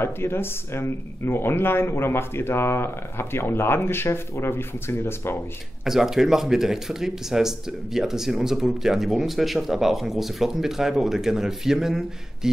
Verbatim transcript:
Schreibt ihr das ähm, nur online oder macht ihr da, habt ihr auch ein Ladengeschäft oder wie funktioniert das bei euch? Also aktuell machen wir Direktvertrieb, das heißt, wir adressieren unser Produkt ja an die Wohnungswirtschaft, aber auch an große Flottenbetreiber oder generell Firmen, die